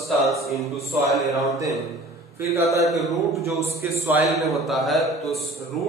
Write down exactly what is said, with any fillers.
substance into soil around them। फिर कहता है कि रूट जो उसके सॉइल में होता है, तो रूट